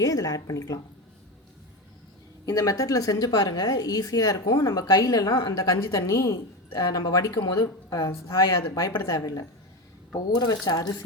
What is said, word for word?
இதில் ஆட் பண்ணிக்கலாம். இந்த மெத்தடில் செஞ்சு பாருங்கள், ஈஸியாக இருக்கும். நம்ம கையிலலாம் அந்த கஞ்சி தண்ணி நம்ம வடிக்கும் போது சாயாது, பயப்பட தேவையில்லை. இப்போ ஊற வச்ச அரிசி